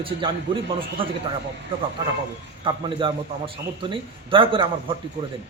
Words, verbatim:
যে আমি গরিব মানুষ কোথা থেকে টাকা পাবো টাকা টাকা পাবো কাটমানি দেওয়ার মতো আমার সামর্থ্য নেই, দয়া করে আমার ঘরটি করে দেন।